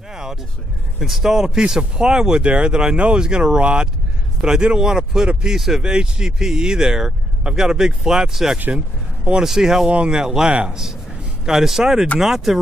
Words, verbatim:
Out, installed a piece of plywood there that I know is going to rot, but I didn't want to put a piece of H D P E there. I've got a big flat section. I want to see how long that lasts. I decided not to